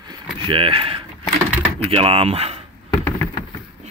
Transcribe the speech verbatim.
že udělám